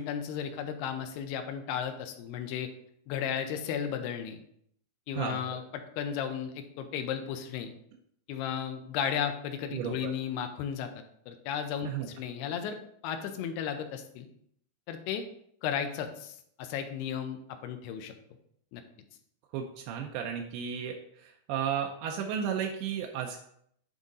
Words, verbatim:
मिनिटांचं जर एखादं काम असेल जे आपण टाळत असू, म्हणजे घड्याळाचे सेल बदलणे किंवा हां, पटकन जाऊन एक तो टेबल पुसणे किंवा गाड्या कधी-कधी बरोबर. धुळीनी माखून जातात, तर त्या जाऊन पुसणे. ह्याला जर पाचच मिनिटं लागत असतील, तर ते करायचंच असा एक नियम आपण ठेवू शकतो. नक्कीच. खूप छान. कारण की अ, असं पण झालंय की आज